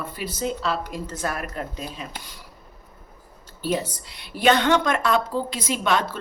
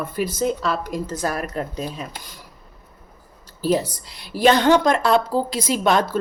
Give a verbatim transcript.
फिर से आप इंतज़ार करते हैं। यस yes, यहाँ पर आपको किसी बात को